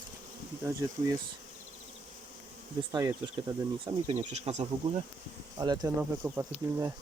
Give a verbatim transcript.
Widać, że tu jest, wystaje troszkę ta dennica, mi to nie przeszkadza w ogóle, ale te nowe kompatybilne